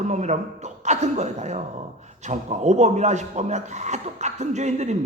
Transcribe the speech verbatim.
놈이라면 똑같은 거예요. 다요. 전과 오범이나 십범이나 다 똑같은 죄인들입니다.